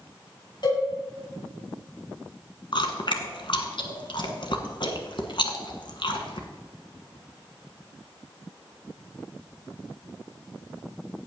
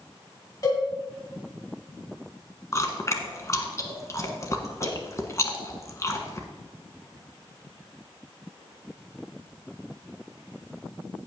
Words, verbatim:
(no speech)